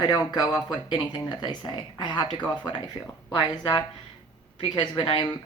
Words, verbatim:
I don't go off what anything that they say. I have to go off what I feel. Why is that? Because when I'm